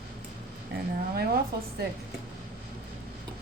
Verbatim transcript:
And now my waffle stick.